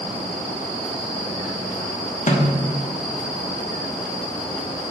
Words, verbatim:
(no speech)